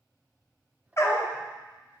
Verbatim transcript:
(no speech)